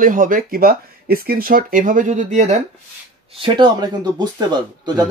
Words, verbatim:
হবে কিবা স্ক্রিনশট এভাবে যদি দিয়ে দেন সেটাও আমরা কিন্তু বুঝতে পারবো। তো